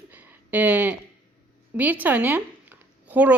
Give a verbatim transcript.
Ee, bir tane horoz